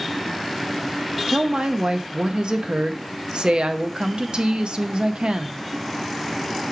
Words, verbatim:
Tell my wife what has occurred. Say I will come to tea as soon as I can.